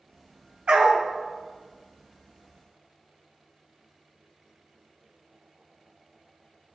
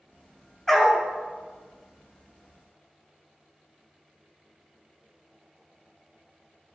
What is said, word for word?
(no speech)